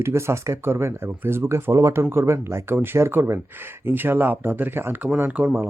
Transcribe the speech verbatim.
ইউটিউবে সাবস্ক্রাইব করবেন এবং ফেসবুকে ফলো বাটন করবেন, লাইক কমেন্ট শেয়ার করবেন। ইনশাআল্লাহ আপনাদেরকে আনকমন আনকমন মাল